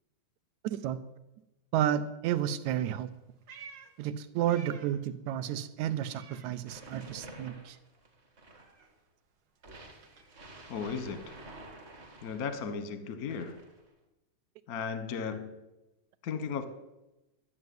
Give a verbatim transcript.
But, but it was very helpful. It explored the creative process and the sacrifices artists make. Oh, is it? You know, that's amazing to hear. And uh, thinking of